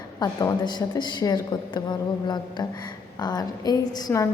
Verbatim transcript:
আর তোমাদের সাথে শেয়ার করতে পারবো ব্লগটা। আর এই স্নান